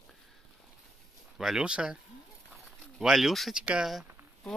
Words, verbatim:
Валюша, Валюшечка.